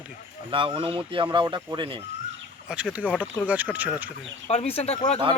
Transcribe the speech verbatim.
না অনুমতি আমরা ওটা করে নিই। আজকে থেকে হঠাৎ করে গাছ কাটছেন? আজকে থেকে পারমিশনটা করার জন্য